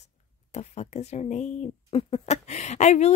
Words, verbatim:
The fuck is her name? I really